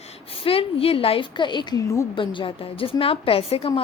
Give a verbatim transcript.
फिर ये लाइफ का एक लूप बन जाता है जिसमें आप पैसे कमा